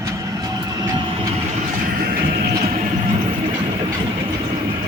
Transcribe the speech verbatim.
(no speech)